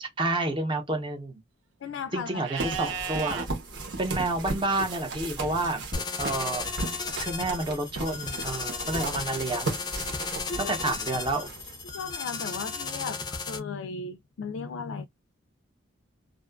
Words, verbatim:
ใช่เลี้ยงแมวตัวหนึ่งเป็นแมวจริงๆอะเลี้ยงไปสองตัวเป็นแมวบ้านๆเนี่ยแหละพี่เพราะว่าเออคือแม่มันโดนรถชนเออก็เลยเอามันมาเลี้ยงตั้งแต่สามเดือนแล้วชอบแมวแต่ว่าพี่แบบเคยมันเรียกว่าอะไร